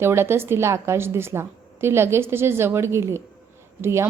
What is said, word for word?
तेवढ्यातच तिला आकाश दिसला. ती लगेच त्याच्या जवळ गेली. रिया